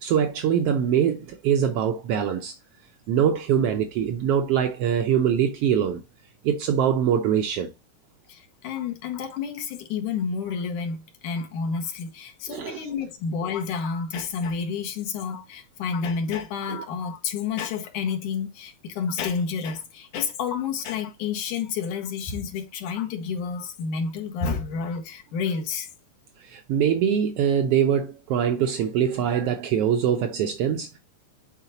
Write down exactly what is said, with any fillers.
So actually the myth is about balance, not humanity, not like uh, humility alone. It's about moderation. and and that makes it even more relevant and honestly so many myths boil down to some variations of find the middle path or too much of anything becomes dangerous. It's almost like ancient civilizations were trying to give us mental guard rails. Maybe uh, they were trying to simplify the chaos of existence.